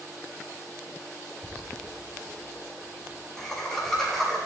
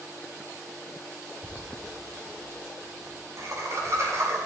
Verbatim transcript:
(no speech)